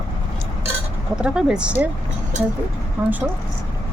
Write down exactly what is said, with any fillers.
কত টাকা বেচছে মাংস?